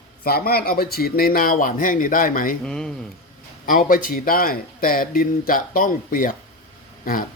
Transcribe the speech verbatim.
สามารถเอาไปฉีดในนาหว่านแห้งนี่ได้ไหมเอาไปฉีดได้แต่ดินจะต้องเปียกอ่า